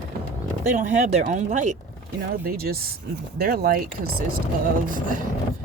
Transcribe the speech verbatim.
they don't have their own light. You know, they just, their light consists of